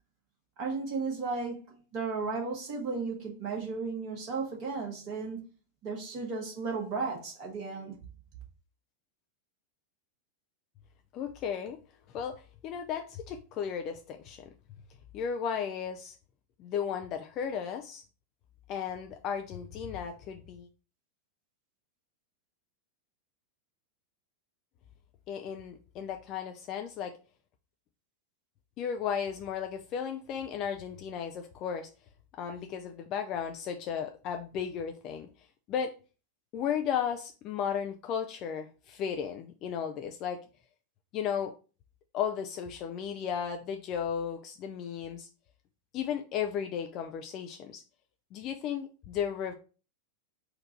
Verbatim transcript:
Argentine is like the rival sibling you keep measuring yourself against, and they're still just little brats at the end. Okay. Well, you know, that's such a clear distinction. Uruguay is the one that hurt us, and Argentina could be i- in in that kind of sense. Like Uruguay is more like a feeling thing, and Argentina is, of course, um, because of the background, such a, a bigger thing. But where does modern culture fit in in all this? Like, you know, all the social media, the jokes, the memes, even everyday conversations. Do you think the